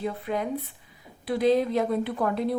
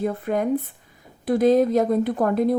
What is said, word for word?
Dear friends, today we are going to continue